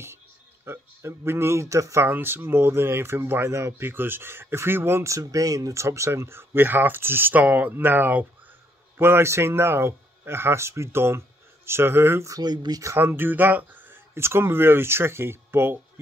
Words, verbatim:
we need the fans more than anything right now, because if we want to be in the top seven, we have to start now. When I say now, it has to be done. So hopefully we can do that. It's going to be really tricky, but